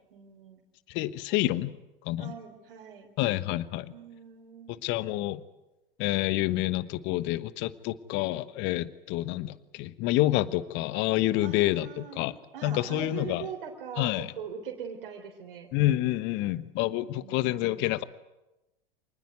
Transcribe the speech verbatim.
うん、セ、セイロンかな。はい、はい。はいはいはうーい。ん、お茶も、えー有名なところで、お茶とか、えーっと、なんだっけ、まあ、ヨガとか、アーユルベーダとあか、あ、なんかあ、アーそういうのが、ユルベーダか、はい。ちょっと受けてみたいですね。うんうんうんうん。まあ、ぼ僕は全然受けなかった。